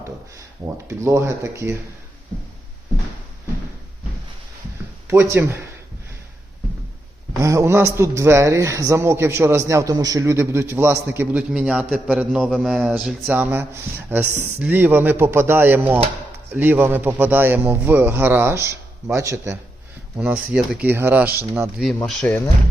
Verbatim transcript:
От, підлоги такі. Потім у нас тут двері. Замок я вчора зняв, тому що люди будуть, власники будуть міняти перед новими жильцями. Зліва ми попадаємо, ліва ми попадаємо в гараж. Бачите? У нас є такий гараж на дві машини.